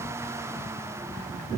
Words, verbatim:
(no speech)